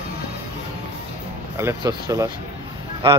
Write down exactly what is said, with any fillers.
Alle coś strzelasz? A,